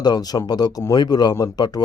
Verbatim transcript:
সাধারণ সম্পাদক মহিবুর রহমান পাটোয়ারি।